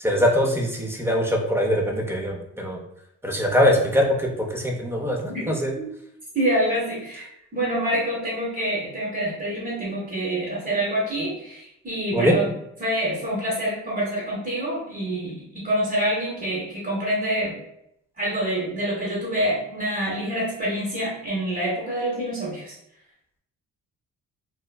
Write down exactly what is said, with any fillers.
se les da todo, sí, sí, sí da un shock por ahí de repente que digan, pero, pero si lo acaba de explicar, ¿por qué, por qué siguen teniendo dudas? No, no sé. Sí, algo así. Bueno, Marco, tengo que, tengo que despedirme, tengo que hacer algo aquí. Y Muy bueno, bien. fue, fue un placer conversar contigo y, y conocer a alguien que, que comprende algo de, de lo que yo tuve una ligera experiencia en la época de los dinosaurios.